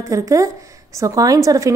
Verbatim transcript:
இருக்குது. ஸோ காயின்ஸோட